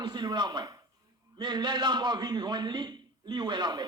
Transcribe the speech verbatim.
c'est le l'armée. Mais les l'armée viennent joindre lui, lui ou l'armée.